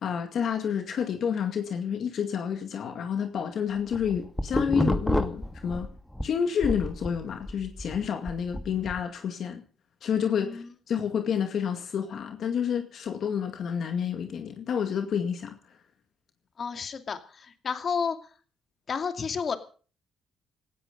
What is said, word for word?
呃，在它就是彻底冻上之前，就是一直嚼一直嚼，然后它保证它就是有相当于一种那种什么均质那种作用吧，就是减少它那个冰渣的出现，所以就会最后会变得非常丝滑。但就是手动的可能难免有一点点，但我觉得不影响。哦，是的。然后然后其实我